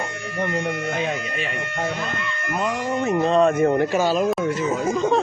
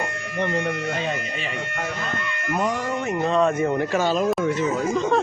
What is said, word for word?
那没那没。哎呀哎呀，妈，我我这我那干啥了？我就。